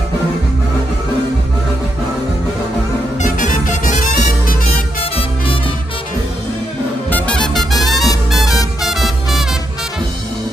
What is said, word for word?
(no speech)